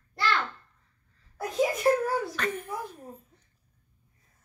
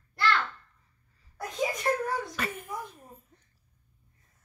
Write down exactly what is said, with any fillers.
Now! I can't turn around as quick as possible.